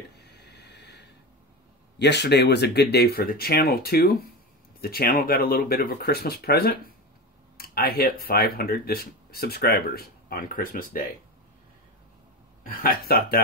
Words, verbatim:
Yesterday was a good day for the channel too. The channel got a little bit of a Christmas present. I hit five hundred subscribers on Christmas Day. I thought that